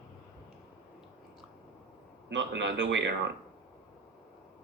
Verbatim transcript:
not another way around.